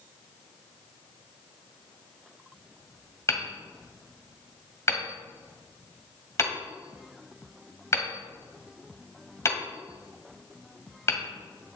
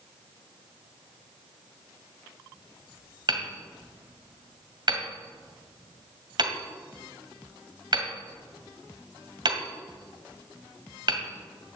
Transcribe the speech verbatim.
(no speech)